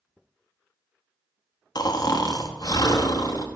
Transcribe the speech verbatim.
(no speech)